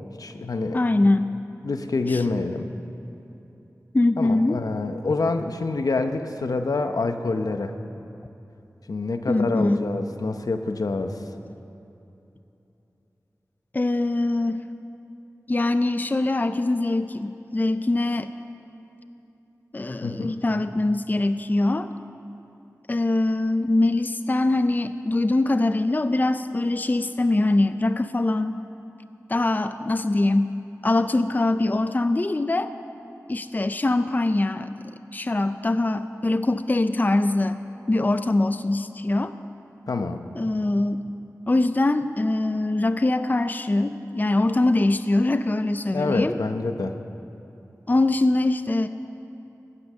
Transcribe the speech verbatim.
Hiç hani Aynen. riske girmeyelim. Hı Tamam. hı. Ee, o zaman şimdi geldik sırada alkollere. Şimdi ne Hı kadar hı. alacağız? Nasıl yapacağız? Ee, Yani şöyle herkesin zevki, zevkine e, Hı hı. hitap etmemiz gerekiyor. Ee, Melis'ten hani duyduğum kadarıyla o biraz böyle şey istemiyor, hani rakı falan, daha nasıl diyeyim, alaturka bir ortam değil de işte şampanya, şarap, daha böyle kokteyl tarzı bir ortam olsun istiyor. Tamam. Ee, O yüzden e, rakıya karşı, yani ortamı değiştiriyor rakı, öyle Evet söyleyeyim. bence de. Onun dışında işte